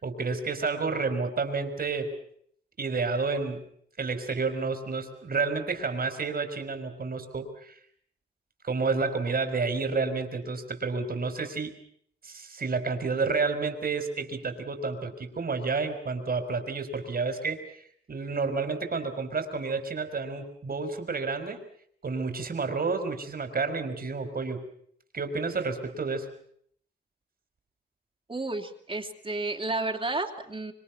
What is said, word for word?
¿O crees que es algo remotamente ideado en el exterior? No, no, realmente jamás he ido a China, no conozco cómo es la comida de ahí realmente. Entonces te pregunto, no sé si, si la cantidad realmente es equitativo tanto aquí como allá en cuanto a platillos, porque ya ves que normalmente cuando compras comida china te dan un bowl súper grande con muchísimo arroz, muchísima carne y muchísimo pollo. ¿Qué opinas al respecto de eso? Uy, este, la verdad.